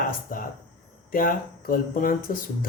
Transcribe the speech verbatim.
असतात त्या कल्पनांचं सुद्धा